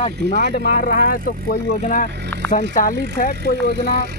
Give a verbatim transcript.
demand मार रहा है तो कोई योजना संचालित है, कोई योजना